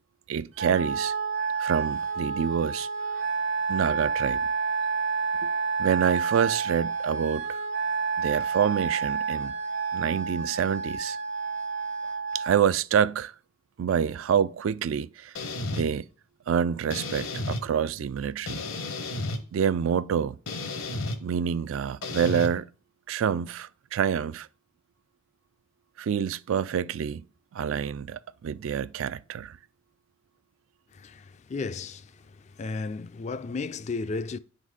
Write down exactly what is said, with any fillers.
it carries from the diverse Naga tribe. When I first read about their formation in nineteen seventies, I was struck by how quickly they earned respect across the military. Their motto, meaning uh, Valor Triumph, Triumph, feels perfectly aligned with their character. Yes, and what makes the regiment